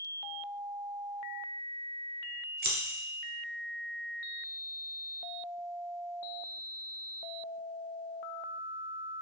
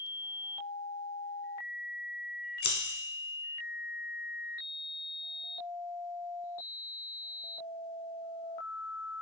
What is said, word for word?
(no speech)